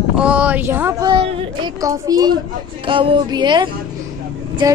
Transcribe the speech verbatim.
और यहाँ पर एक कॉफ़ी का वो भी है।